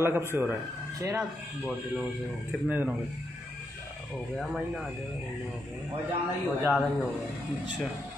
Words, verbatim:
कब से हो रहा है? चेहरा बहुत दिनों से हो। कितने दिन हो गए? हो गया महीना आगे हो गया और ज़्यादा ही हो गया। अच्छा।